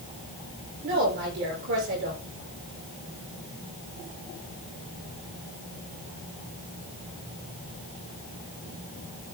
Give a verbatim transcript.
No, my dear, of course I don't.